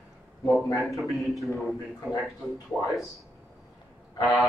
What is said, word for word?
not meant to be to be connected twice. Uh,